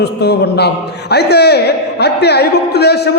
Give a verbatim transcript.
చూస్తూ ఉన్నాం. అయితే అట్టి ఐగుప్తు దేశం